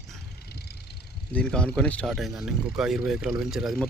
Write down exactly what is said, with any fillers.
దీనికి ఆనుకొని స్టార్ట్ అయిందండి. ఇంకొక ఇరవై ఎకరాలు పెంచారు. అది